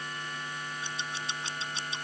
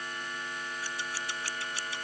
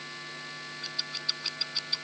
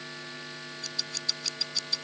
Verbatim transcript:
(no speech)